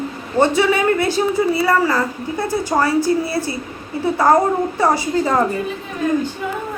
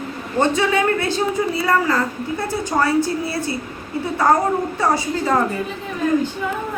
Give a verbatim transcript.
ওর জন্য আমি বেশি উঁচু নিলাম না, ঠিক আছে, ছ ইঞ্চি নিয়েছি, কিন্তু তাও ওর উঠতে অসুবিধা হবে।